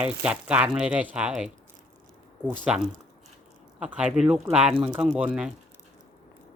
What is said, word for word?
จัดการเลยได้ช้าเอ้ยกูสั่งถ้าใครไปลุกลานมึงข้างบนนะ